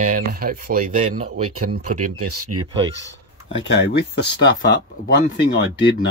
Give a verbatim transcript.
and hopefully then we can put in this new piece. Okay, with the stuff up, one thing I did